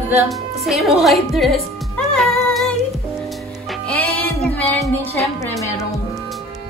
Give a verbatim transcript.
The same white dress. Hi! And meron din syempre, merong